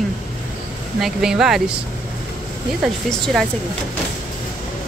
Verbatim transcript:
Né, que vem vários. Ih, tá difícil tirar isso aqui.